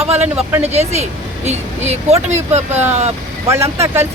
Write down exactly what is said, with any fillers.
కావాలని ఒక్కడిని చేసి ఈ ఈ కూటమి వాళ్ళంతా కలిసి